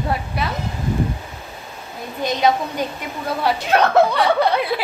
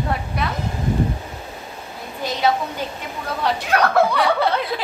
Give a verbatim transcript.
ঘরটা এই যে এইরকম দেখতে পুরো ঘরটা